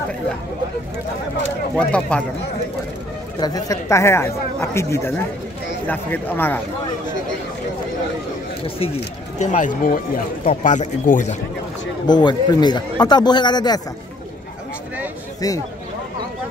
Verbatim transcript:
Buat topado, né? Trazer setenta reais a pedida, né? Na frente amarada. Vou seguir. Tem mais boa aí, ó. Topada e gorda. Boa de primeira. Quanto a borregada dessa? Uns três. Sim.